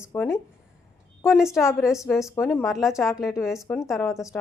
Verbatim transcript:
వేసుకొని కొన్ని స్ట్రాబెర్రీస్ వేసుకొని మరలా చాక్లెట్ వేసుకొని తర్వాత